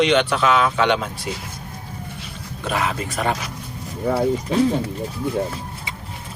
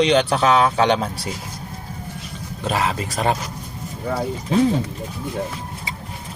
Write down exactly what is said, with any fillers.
at saka kalamansi. Grabing sarap. Grabe. Mm.